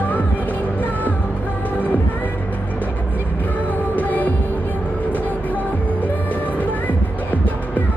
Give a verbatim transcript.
(no speech)